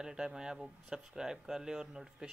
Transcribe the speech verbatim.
पहले टाइम आया वो सब्सक्राइब कर ले और नोटिफिकेशन